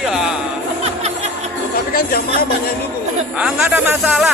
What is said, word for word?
Ya. Tapi kan jamaah banyak dukung. Ah, nggak ada masalah.